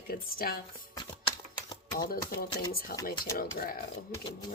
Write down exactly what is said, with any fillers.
good stuff. All those little things help my channel grow.